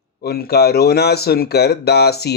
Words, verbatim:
उनका रोना सुनकर दासी